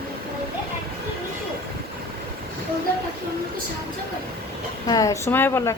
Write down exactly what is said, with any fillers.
হ্যাঁ সময় বলা